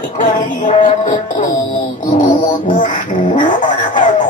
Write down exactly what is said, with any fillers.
Nobody